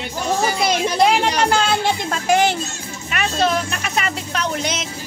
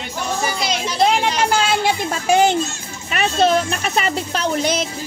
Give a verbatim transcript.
Okay, nagaya na tamaan nga ti Bateng. Kaso, nakasabit pa ulit.